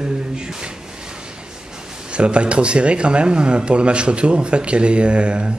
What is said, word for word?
Ça va pas être trop serré quand même pour le match retour en fait, qu'elle est... Euh...